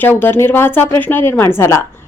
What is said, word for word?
च्या उदरनिर्वाहाचा प्रश्न निर्माण झाला.